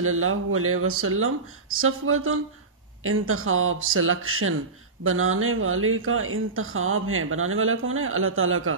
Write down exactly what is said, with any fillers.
सल्लल्लाहु अलैहि वसल्लम सफ़वतुन इंतखाब, सिलेक्शन, बनाने वाले का इंतखाब है। बनाने वाला कौन है? अल्लाह ताला का।